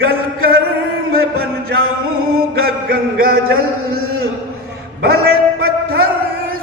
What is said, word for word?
कल कर मैं बन जाऊंगा गंगा जल, भले पत्थर